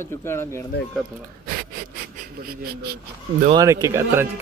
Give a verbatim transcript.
चुका ना गिणदा एक हत्थ बड़ी जेंदा दोवां ने एक हत्थ